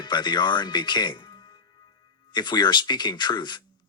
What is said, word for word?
by the R and B king. If we are speaking truth,